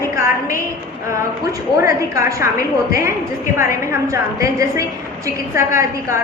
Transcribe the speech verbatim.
अधिकार में आ, कुछ और अधिकार शामिल होते हैं जिसके बारे में हम जानते हैं, जैसे चिकित्सा का अधिकार